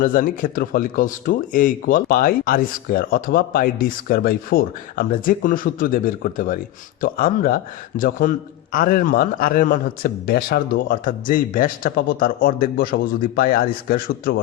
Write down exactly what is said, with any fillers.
আমরা জানি ক্ষেত্রফল equals to A equal pi R square অথবা পাই ডি স্কোয়ার বাই ফোর। আমরা যে কোনো সূত্র দিয়ে বের করতে পারি। তো আমরা যখন আর এর মান আর এর মান হচ্ছে ব্যাসার্ধ, অর্থাৎ যেই ব্যাসটা পাবো তার অর্ধেক বসাবো। যদি পাই আর স্কোয়ার সূত্র